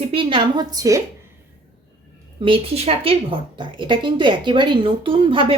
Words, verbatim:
রেসিপির নাম হচ্ছে মেথি শাকের ভর্তা। এটা কিন্তু একেবারে নতুনভাবে